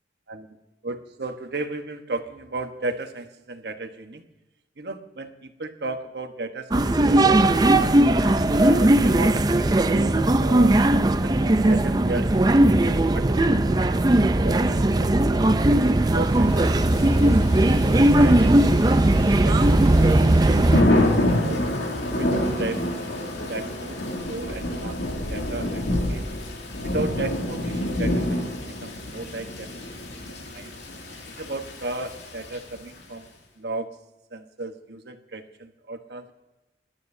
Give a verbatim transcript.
And good. So today we will be talking about data sciences and data engineering. You know, when people talk about data sciences and data engineering, data, they are simply saying what which drives that store and process data at scale. Without that foundation, data science becomes more like chemistry in science. Think about raw data coming from logs, sensors, user interactions, or trans-